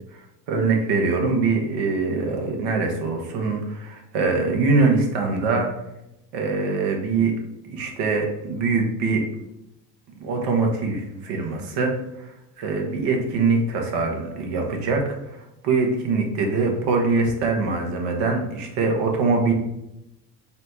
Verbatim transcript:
Örnek veriyorum, bir e, neresi olsun, e, Yunanistan'da e, bir işte büyük bir otomotiv firması e, bir etkinlik tasarım yapacak. Bu etkinlikte de polyester malzemeden işte otomobil